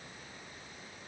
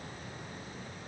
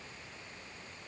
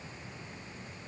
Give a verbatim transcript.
(no speech)